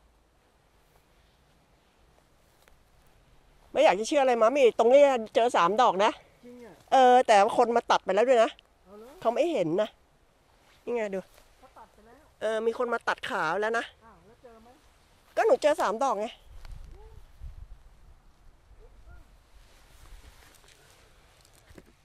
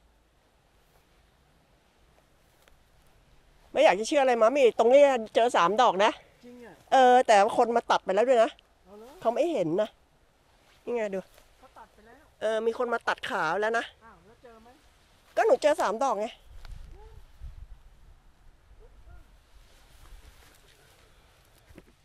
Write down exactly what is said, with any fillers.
ไม่อยากจะเชื่ออะไรมามี่ตรงนี้เจอสามดอกนะเออแต่คนมาตัดไปแล้วด้วยนะเขาไม่เห็นนะนี่ไงดูเออมีคนมาตัดขาแล้วนะก็หนูเจอสามดอกไง